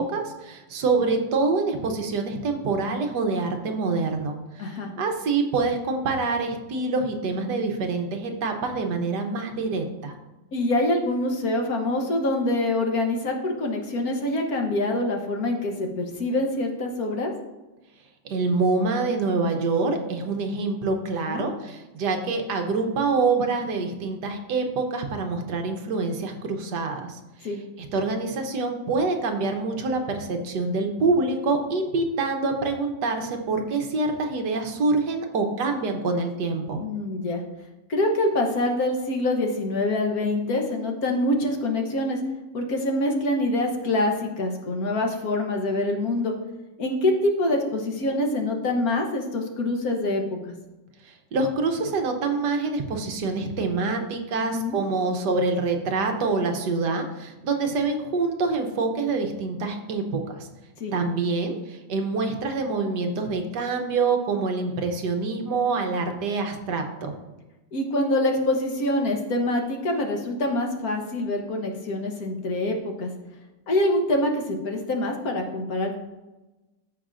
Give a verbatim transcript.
sobre todo en exposiciones temporales o de arte moderno. Ajá. Así puedes comparar estilos y temas de diferentes etapas de manera más directa. ¿Y hay algún museo famoso donde organizar por conexiones haya cambiado la forma en que se perciben ciertas obras? El MoMA de Nueva York es un ejemplo claro, ya que agrupa obras de distintas épocas para mostrar influencias cruzadas. Sí. Esta organización puede cambiar mucho la percepción del público, invitando a preguntarse por qué ciertas ideas surgen o cambian con el tiempo. Mm, ya. Creo que al pasar del siglo diecinueve al veinte se notan muchas conexiones porque se mezclan ideas clásicas con nuevas formas de ver el mundo. ¿En qué tipo de exposiciones se notan más estos cruces de épocas? Los cruces se notan más en exposiciones temáticas, como sobre el retrato o la ciudad, donde se ven juntos enfoques de distintas épocas. Sí. También en muestras de movimientos de cambio, como el impresionismo al arte abstracto. Y cuando la exposición es temática, me resulta más fácil ver conexiones entre épocas. ¿Hay algún tema que se preste más para comparar